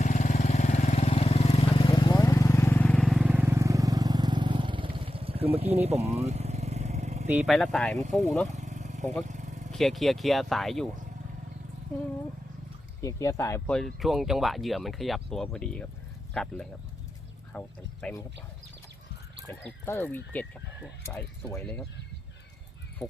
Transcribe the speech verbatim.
เรียบร้อยคือเมื่อกี้นี้ผมตีไปแล้วสายมันฟู่เนาะผมก็เคลียร์เคลียร์เคลียร์สายอยู่เคลียร์เคลียร์สายพอช่วงจังหวะเหยื่อมันขยับตัวพอดีครับกัดเลยครับเข้าเต็มครับเป็นฮันเตอร์ วี เจ็ด ครับสายสวยเลยครับฟุ